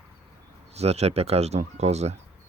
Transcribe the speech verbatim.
zaczepia każdą kozę.